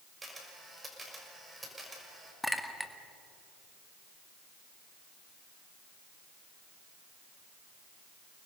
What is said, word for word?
(no speech)